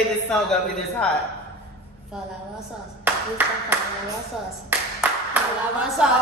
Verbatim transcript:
This song gonna be this hot. Falava sauce. We some falava sauce. Falava sauce.